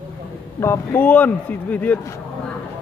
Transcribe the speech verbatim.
bà buồn xịt về thiệt